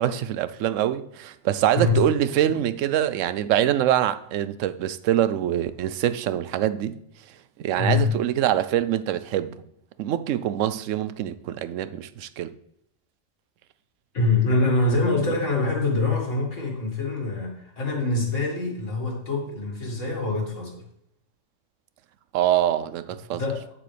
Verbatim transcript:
مالكش في الافلام قوي. بس عايزك تقول لي فيلم كده، يعني بعيدا بقى عن انترستيلر وانسبشن والحاجات دي. يعني عايزك مم. تقول لي كده على فيلم انت بتحبه. ممكن يكون مصري، ممكن يكون اجنبي، مش مشكلة. أمم، انا أنا زي ما قلت لك انا بحب الدراما، فممكن يكون فيلم آه، انا بالنسبه لي اللي هو التوب اللي مفيش زيه هو جاد فازر. اه، ده جاد ده فازر.